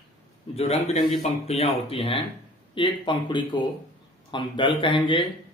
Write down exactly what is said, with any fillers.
जो रंग बिरंगी पंक्तियां होती हैं, एक पंखुड़ी को हम दल कहेंगे